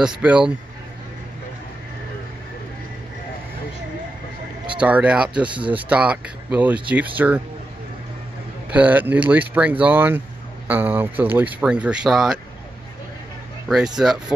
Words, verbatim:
This build started out just as a stock Willys Jeepster. Put new leaf springs on, uh, so the leaf springs are shot. Raised it up